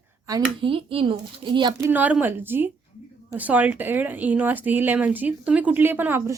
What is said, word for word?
आणि ही इनो, ही आपली नॉर्मल जी salted Eno असते, ही लेमनची तुम्ही कुठलीही पण वापरू